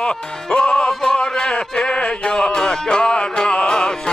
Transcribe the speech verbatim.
Говорити, як гараж.